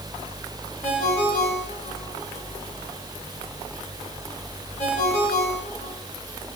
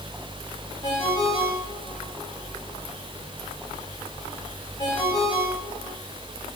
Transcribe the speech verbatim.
(no speech)